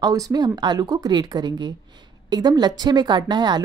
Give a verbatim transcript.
और उसमें हम आलू को ग्रेट करेंगे। एकदम लच्छे में काटना है आलू